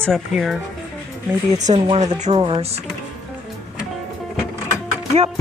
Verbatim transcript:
up here. Maybe it's in one of the drawers. Yep.